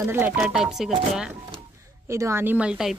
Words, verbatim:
ಅಂದರೆ letter type ಸಿಗುತ್ತೆ. ಇದು ಅನಿಮಲ್ ಟೈಪ್.